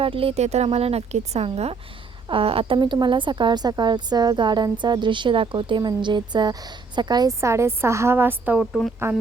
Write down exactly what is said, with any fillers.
वाटली ते तर आम्हाला नक्कीच सांगा. आता मी तुम्हाला सकाळ सकाळचं गार्डनचं दृश्य दाखवते. म्हणजेच सकाळी साडेसहा वाजता उठून आम्ही